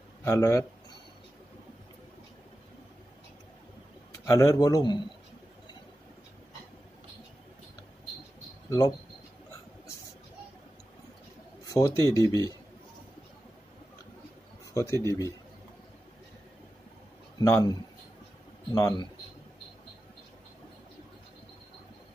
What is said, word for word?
alert alert volume ลบ สี่สิบ ดี บี สี่สิบ ดี บี none none